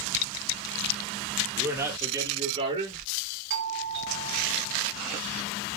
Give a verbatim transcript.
You are not forgetting your garter?